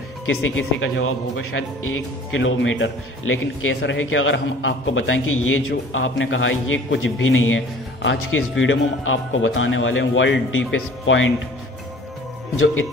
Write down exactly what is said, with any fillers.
किसी किसी का जवाब होगा शायद एक किलोमीटर। लेकिन कैसा रहे कि अगर हम आपको बताएं कि ये जो आपने कहा है ये कुछ भी नहीं है। आज की इस वीडियो में हम आपको बताने वाले हैं वर्ल्ड डीपेस्ट पॉइंट जो